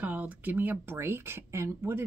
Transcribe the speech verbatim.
called Give Me a Break. And what it